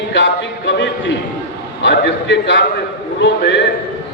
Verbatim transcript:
काफी कमी थी और जिसके कारण स्कूलों में